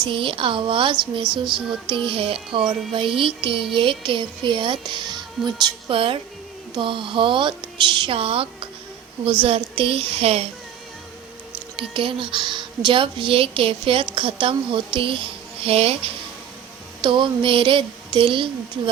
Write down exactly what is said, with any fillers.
सी आवाज़ महसूस होती है और वही कि ये कैफियत मुझ पर बहुत शौक गुज़रती है, ठीक है ना। जब ये कैफियत ख़त्म होती है तो मेरे दिल